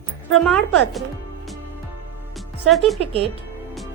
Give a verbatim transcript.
प्रमाण पत्र, सर्टिफिकेट